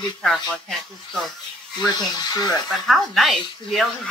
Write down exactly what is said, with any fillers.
Be careful, I can't just go ripping through it. But how nice to be able to